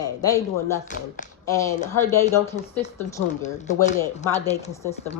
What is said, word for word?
They ain't doing nothing. And her day don't consist of Junior the way that my day consists of